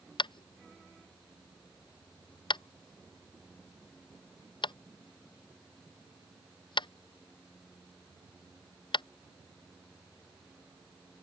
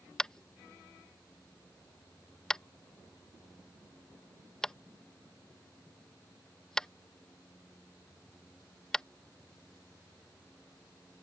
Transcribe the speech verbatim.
(no speech)